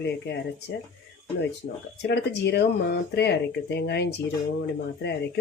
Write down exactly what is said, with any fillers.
ഇതിലേക്ക് അരച്ച് ഒന്ന് വെച്ച് നോക്കാം. ചിലയിടത്ത് ജീരകം മാത്രമേ അരയ്ക്കൂ, തേങ്ങായും ജീരകവും കൂടി മാത്രമേ അരയ്ക്കൂ.